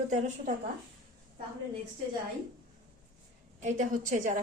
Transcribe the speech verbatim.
তেরোশো টাকা। তাহলে নেক্সটে যাই, এইটা হচ্ছে যারা